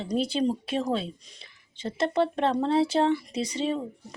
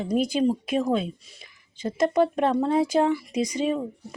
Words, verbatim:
अग्नीची मुख्य होय. शतपथ ब्राह्मणाच्या तिसरी